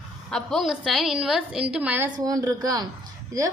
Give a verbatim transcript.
அப்போ இங்கே sin inverse into minus one இருக்கா, இது